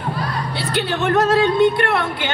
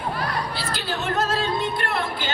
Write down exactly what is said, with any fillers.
Es que le vuelvo a dar el micro, aunque